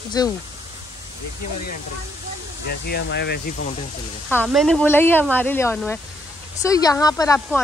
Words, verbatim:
देखिए हमारी एंट्री, जैसी हम आए वैसी फाउंटेन चल गए। हाँ मैंने बोला ही हमारे लिए ऑन हुआ है। सो यहाँ पर आपको